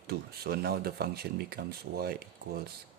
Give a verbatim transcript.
two. So now the function becomes y equals